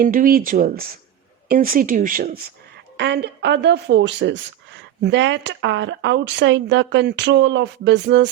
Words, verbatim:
individuals, institutions, and other forces that are outside the control of business